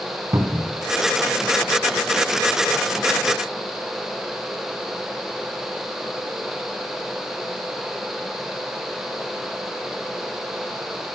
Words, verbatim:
(no speech)